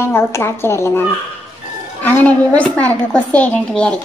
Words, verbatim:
ഔട്ടിലാക്കിയതല്ലേ ഞാൻ. അങ്ങനെ വ്യൂവേഴ്സ്മാർക്ക് ക്വസ്റ്റ്യൻ ആയിട്ടുണ്ട് വിചാരിക്കും.